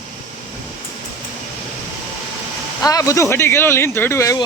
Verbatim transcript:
આ બધું હટી ગયેલો લઈને દોડ્યું આવ્યો.